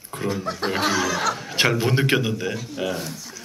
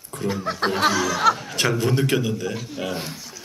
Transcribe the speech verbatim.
그런 걸 잘 못 느꼈는데 예.